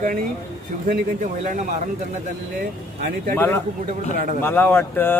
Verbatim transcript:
शिवसैनिकांच्या महिलांना मारहाण करण्यात आलेले आणि त्या खूप मोठ्या प्रमाणात मला वाटतं